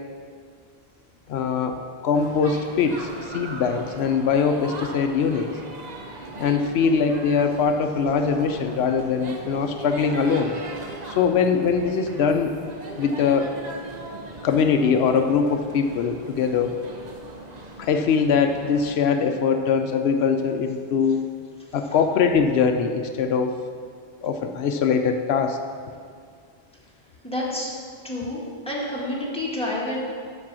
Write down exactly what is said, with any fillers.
uh, compost pits, seed banks, and biopesticide units, and feel like they are part of a larger mission rather than you know struggling alone. So when when this is done with a community or a group of people together, I feel that this shared effort turns agriculture into a cooperative journey instead of of an isolated task. That's true, and community driven